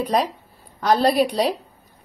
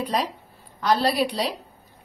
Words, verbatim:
घेतलाय, आलं घेतलंय,